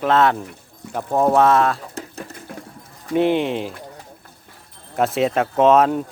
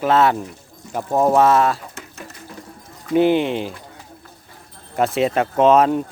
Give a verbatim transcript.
ล้านก็เพราะว่ามีเกษตรกร